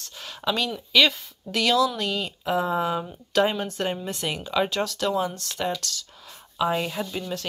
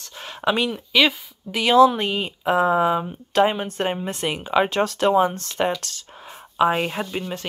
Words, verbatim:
I mean, if the only um, diamonds that I'm missing are just the ones that I had been missing